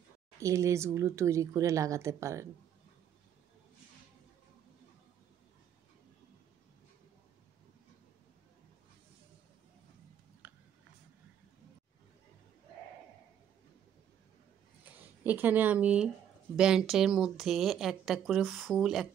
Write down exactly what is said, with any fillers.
এই লেসগুলো তৈরি করে লাগাতে পারেন। এখানে আমি ব্যান্ডের মধ্যে একটা করে ফুল